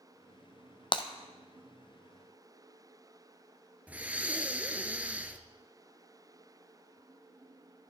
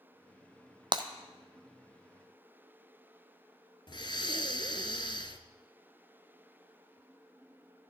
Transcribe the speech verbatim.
(no speech)